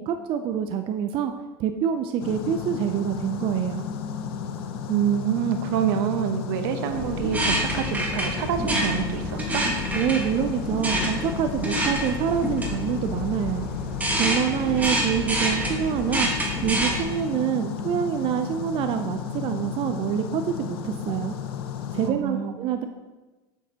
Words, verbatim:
복합적으로 작용해서 대표 음식의 필수 재료가 된 거예요. 음, 그러면 외래작물이 정착하지 못하고 사라진 경우도 있었어? 네, 물론이죠. 정착하지 못하고 사라진 작물도 많아요. 동남아의 조이기된 키냐나 일부 식물은 토양이나 식문화랑 맞지가 않아서 널리 퍼지지 못했어요. 재배만 가능하다